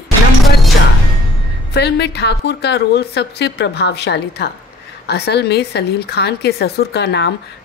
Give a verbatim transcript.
Number चार, film में ठाकुर का रोल सबसे प्रभावशाली था। असल में सलीम खान के ससुर का नाम